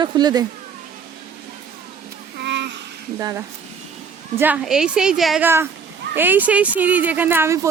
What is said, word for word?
খুলে দে দাঁড়া যা। এই সেই জায়গা, এই সেই সিঁড়ি যেখানে আমি